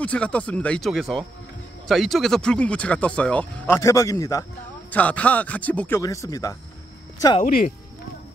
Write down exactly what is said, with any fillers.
구체가 떴습니다. 이쪽에서. 자, 이쪽에서 붉은 구체가 떴어요. 아, 대박입니다. 자, 다 같이 목격을 했습니다. 자, 우리